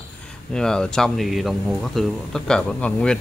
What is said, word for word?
Nhưng mà ở trong thì đồng hồ các thứ tất cả vẫn còn nguyên.